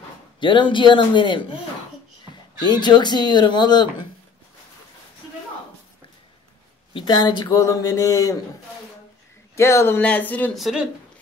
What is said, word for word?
Canım cihanım benim. Seni çok seviyorum oğlum. Bir tanecik oğlum benim. Gel oğlum lan, sürün sürün.